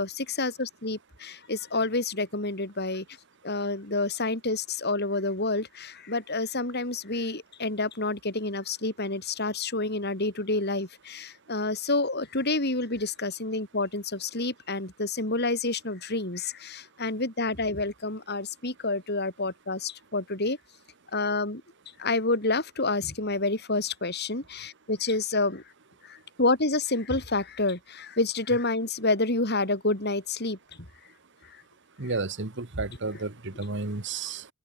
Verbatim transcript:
six hours of sleep is always recommended by uh, the scientists all over the world. But uh, sometimes we end up not getting enough sleep, and it starts showing in our day to day life. Uh, so, uh, today we will be discussing the importance of sleep and the symbolization of dreams. And with that, I welcome our speaker to our podcast for today. Um, I would love to ask you my very first question, which is um, what is a simple factor which determines whether you had a good night's sleep? Yeah, the simple factor that determines